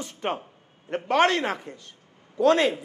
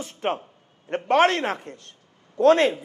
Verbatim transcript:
એટલે બાળી નાખે છે. કોને?